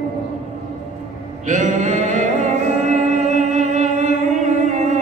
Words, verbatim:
لا